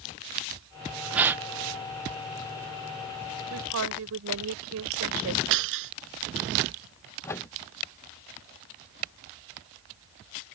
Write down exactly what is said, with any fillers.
Responded with many accusations.